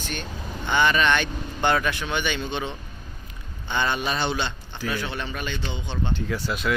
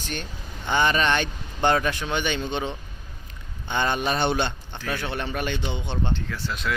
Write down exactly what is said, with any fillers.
আর আজ বারোটার সময় যাইমু করো আর আল্লাহর হাওলা আপনারা সকলে আমরা লাগি দোয়া করবা ঠিক আছে।